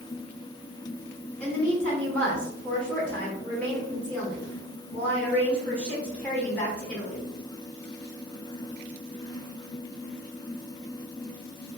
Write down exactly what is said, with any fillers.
In the meantime, you must, for a short time, remain in concealment, while I arrange for a ship to carry you back to Italy.